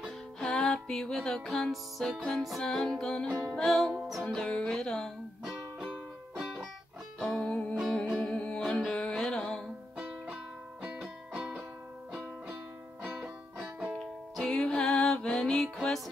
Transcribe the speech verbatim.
Happy without consequence, I'm gonna melt under it all. Oh, under it all. Do you have any questions?